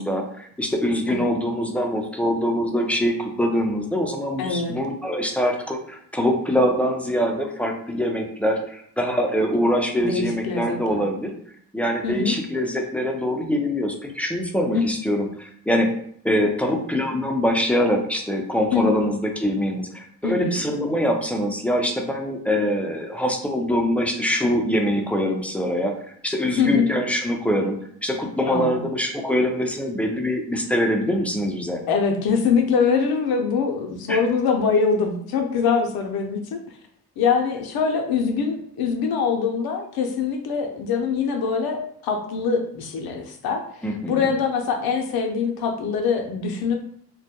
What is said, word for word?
da, işte, üzgün olduğumuzda, mutlu olduğumuzda, bir şeyi kutladığımızda o zaman bu s Evet. burada, işte, artık o tavuk pilavdan ziyade farklı yemekler, daha, eee, uğraş verici Değişik yemekler de lezzetler. olabilir. Yani Hı hı. değişik lezzetlere doğru yeniliyoruz. Peki şunu sormak istiyorum. Yani, eee, tavuk pilavdan başlayarak, işte, Hı konfor hı. alanınızdaki yemeğiniz, Hı böyle bir hı. sıralama yapsanız, ya, işte, ben, eee, hasta olduğumda, işte, şu yemeği koyarım sıraya, işte, Hı hı. üzgünken şunu koyarım, işte, kutlamalarda da A! şunu koyarım deseniz belli bir liste verebilir misiniz bize? Evet, kesinlikle veririm ve bu sorunuza bayıldım. Çok güzel bir soru benim için. Yani, şöyle, üzgün üzgün olduğumda kesinlikle canım yine, böyle, tatlı bir şeyler ister. Hı hı. Buraya da mesela en sevdiğim tatlıları düşünüp